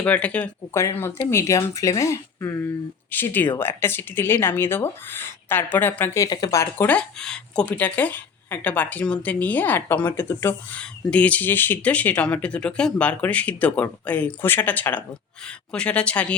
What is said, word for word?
এবার এটাকে কুকারের মধ্যে মিডিয়াম ফ্লেমে সিটি দেবো, একটা সিটি দিলেই নামিয়ে দেবো। তারপরে আপনাকে এটাকে বার করে কপিটাকে একটা বাটির মধ্যে নিয়ে আর টমেটো দুটো দিয়েছি যে সিদ্ধ, সেই টমেটো দুটোকে বার করে সিদ্ধ করব, এই খোসাটা ছাড়াবো। খোসাটা ছাড়িয়ে